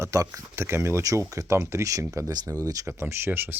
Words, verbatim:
А так, таке мілочовке, там тріщинка десь невеличка, там ще щось.